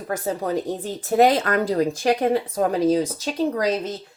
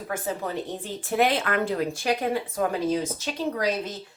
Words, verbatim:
Super simple and easy. Today I'm doing chicken, so I'm going to use chicken gravy,